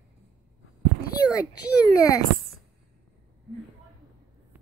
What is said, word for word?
You're a genius.